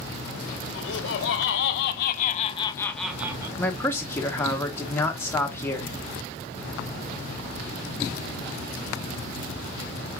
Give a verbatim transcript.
My persecutor, however, did not stop here.